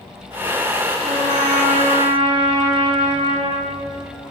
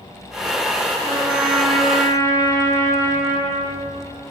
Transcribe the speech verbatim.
(no speech)